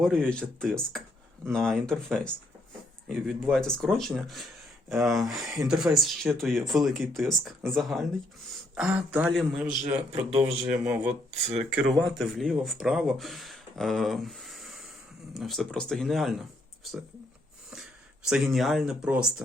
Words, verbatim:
створюючи тиск на інтерфейс. І відбувається скорочення. Інтерфейс щитує великий тиск загальний, а далі ми вже продовжуємо от керувати вліво, вправо. Все просто геніально. Все, все геніальне просто.